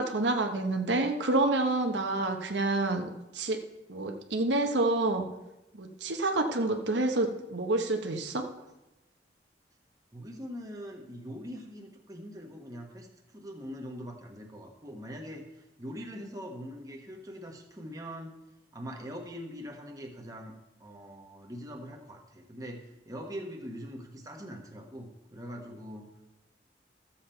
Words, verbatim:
더 나가겠는데? 그러면 나 그냥 지, 뭐 인해서 뭐 치사 같은 것도 해서 먹을 수도 있어? 여기서는 요리하기는 조금 힘들고 그냥 패스트푸드 먹는 정도밖에 안 될 것 같고 만약에 요리를 해서 먹는 게 효율적이다 싶으면 아마 에어비앤비를 하는 게 가장 어, 리즈너블 할 것 같아. 근데 에어비앤비도 요즘은 그렇게 싸진 않더라고. 그래가지고